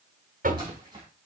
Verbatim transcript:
(no speech)